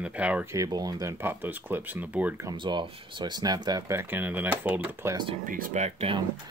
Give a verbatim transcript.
the power cable and then pop those clips and the board comes off. So I snapped that back in and then I folded the plastic piece back down